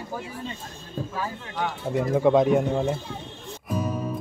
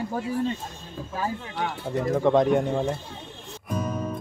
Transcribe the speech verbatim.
अभी हम लोग का बारी आने वाला है।